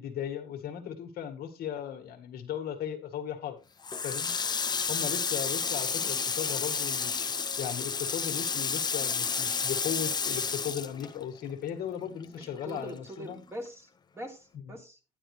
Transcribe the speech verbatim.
بداية، وزي ما أنت بتقول فعلًا روسيا يعني مش دولة غي غاوية حرب، فاهم؟ هم لسه روسيا على فكرة اقتصادها برضه مش يعني الاقتصاد الروسي لسه مش مش بقوة الاقتصاد الأمريكي أو الصيني، فهي دولة برضه لسه شغالة على بتقول نفسها. بس بس إمم. بس